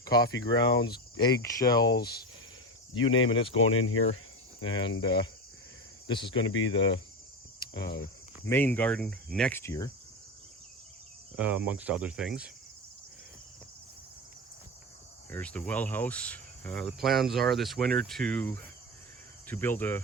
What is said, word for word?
coffee grounds, eggshells, you name it, it's going in here. And uh, this is going to be the uh, main garden next year, uh, amongst other things. There's the well house. Uh, the plans are this winter to to build a